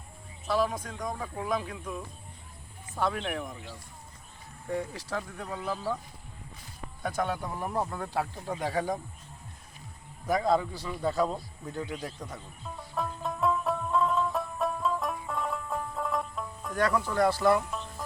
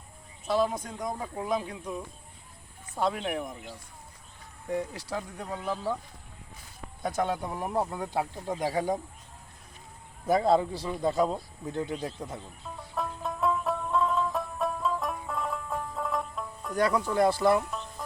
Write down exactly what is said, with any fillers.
চালানোর চিন্তা ভাবনা করলাম, কিন্তু চাবি নেই আমার কাছে, স্টার্ট দিতে পারলাম না, চালাতে পারলাম না। আপনাদের ট্রাক্টরটা দেখালাম, দেখ আরও কিছু দেখাবো, ভিডিওটি দেখতে থাকুন। এই যে এখন চলে আসলাম